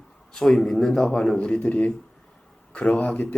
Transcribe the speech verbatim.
소위 믿는다고 하는 우리들이 그러하기